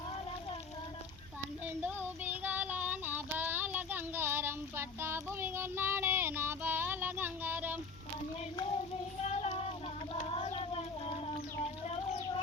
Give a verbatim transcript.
పన్నెండు బిగల నా బాల గంగారం పట్టా భూమి కొన్నాడే నా బాల గంగారం. పన్నెండు